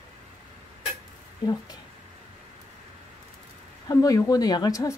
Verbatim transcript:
이렇게 한번 요거는 약을 쳐서